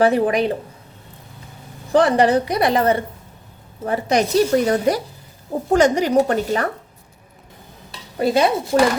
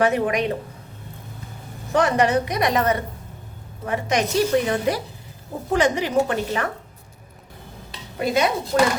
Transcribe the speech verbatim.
பாதி உடையணும். ஸோ அந்த அளவுக்கு நல்லா வறு வறுத்தாச்சு. இப்போ இதை வந்து உப்புலேருந்து ரிமூவ் பண்ணிக்கலாம். இதை உப்புலேருந்து